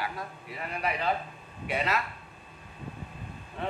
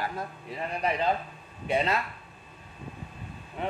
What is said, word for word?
Chỉ nó lên đây thôi, kệ nó.